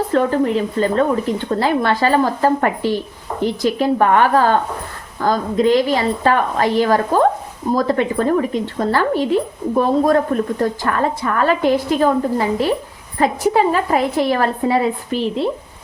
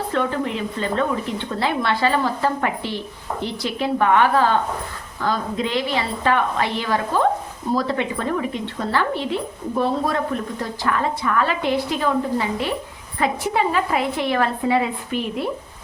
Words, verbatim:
Slow to medium ఫ్లేమ్లో ఉడికించుకుందాం. ఈ మసాలా మొత్తం పట్టి ఈ చికెన్ బాగా గ్రేవీ అంతా అయ్యే వరకు మూత పెట్టుకొని ఉడికించుకుందాం. ఇది గోంగూర పులుపుతో చాలా చాలా టేస్టీగా ఉంటుందండి. ఖచ్చితంగా ట్రై చేయవలసిన రెసిపీ ఇది.